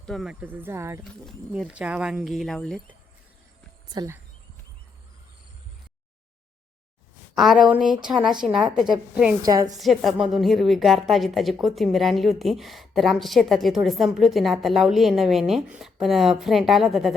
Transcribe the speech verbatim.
टोमॅटोचं झाड, मिरच्या, वांगी लावलेत. चला. आरवने छान अशी ना त्याच्या फ्रेंडच्या शेतामधून हिरवीगार ताजी ताजी कोथिंबीर आणली होती. तर आमच्या शेतातली थोडी संपली होती ना, आता लावली आहे नव्याने. पण फ्रेंड आला होता त्याचा